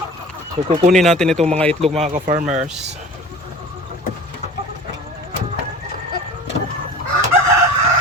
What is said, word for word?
So kukunin natin itong mga itlog mga ka-farmers.